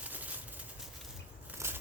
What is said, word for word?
(no speech)